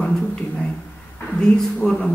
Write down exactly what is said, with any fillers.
one fifty-nine. These four numbers